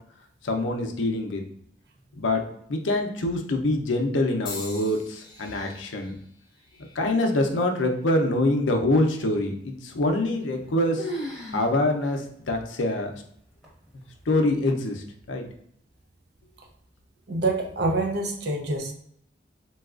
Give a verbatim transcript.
someone is dealing with. But we can choose to be gentle in our words and action. Kindness does not require knowing the whole story. It's only requires awareness that a story exists, right? That awareness changes